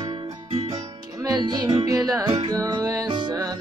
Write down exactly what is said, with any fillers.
que me limpie la cabeza.